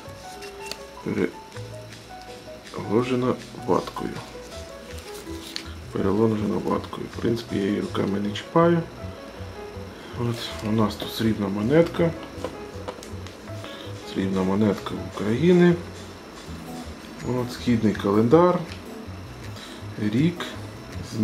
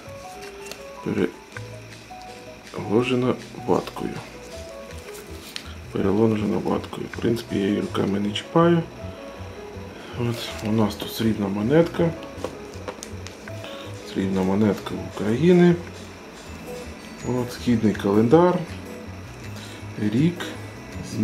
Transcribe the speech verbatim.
переложена ваткою. Переложена ваткою. В принципі, я її руками не чіпаю. От, у нас тут срібна монетка. Срібна монетка України. От, східний календар. Рік.